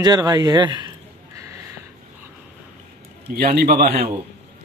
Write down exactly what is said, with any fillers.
भाई है, ज्ञानी बाबा हैं वो।